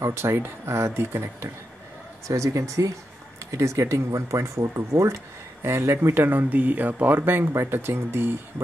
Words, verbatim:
outside uh, the connector. So as you can see, it is getting one point four two volt. And let me turn on the uh, power bank by touching the